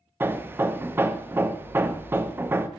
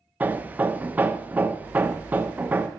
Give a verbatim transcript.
(no speech)